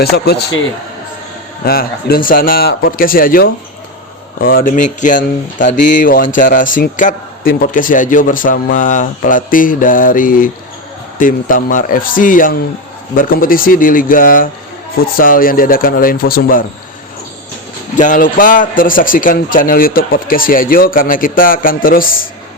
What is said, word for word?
Besok coach. Oke. Nah, dan sana podcast Yajo. Oh, demikian tadi wawancara singkat tim podcast Yajo bersama pelatih dari tim Tamar F C yang berkompetisi di Liga Futsal yang diadakan oleh Info Sumbar. Jangan lupa terus saksikan channel YouTube podcast Yajo karena kita akan terus